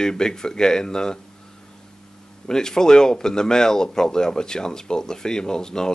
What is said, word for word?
Bigfoot get in there. When it's fully open, the male will probably have a chance, but the females no